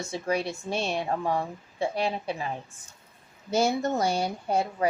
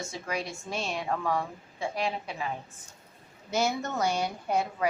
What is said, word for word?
was the greatest man among the Anakites. Then the land had